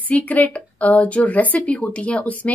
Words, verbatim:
secret जो recipe होती है उसमें